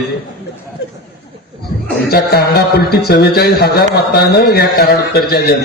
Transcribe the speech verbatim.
आमच्या कांदापलटी चव्वेचाळीस हजार मतानं या कराड उत्तरच्या